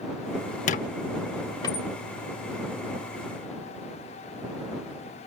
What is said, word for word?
(no speech)